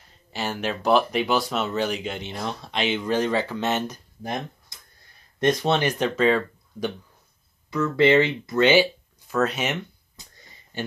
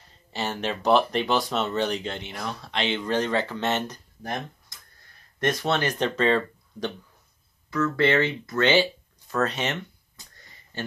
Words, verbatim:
and they're both they both smell really good. You know, I really recommend them. This one is the bear the Burberry Brit for him, and